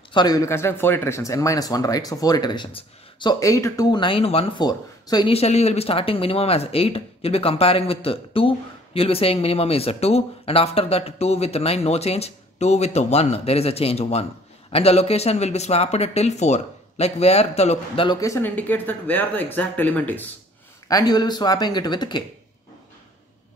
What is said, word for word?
sorry, we will consider four iterations, n minus one, right? So four iterations. So eight, two, nine, one, four. So initially you will be starting minimum as eight, you will be comparing with two, you will be saying minimum is two, and after that two with nine, no change, two with one, there is a change, one. And the location will be swapped till four, like where the, lo the location indicates that where the exact element is. And you will be swapping it with k.